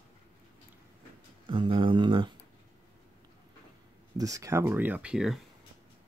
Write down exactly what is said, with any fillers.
And then uh, this cavalry up here